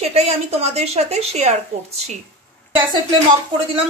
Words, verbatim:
সেটাই আমি তোমাদের সাথে শেয়ার করছি। গ্যাসের ফ্লেম অফ করে দিলাম